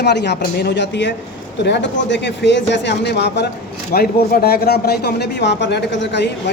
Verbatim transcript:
हमारी यहाँ पर मेन हो जाती है। तो रेड को देखें फेस, जैसे हमने वहाँ पर वाइट बोर्ड पर डायग्राम बनाई तो हमने भी वहाँ पर रेड कलर का ही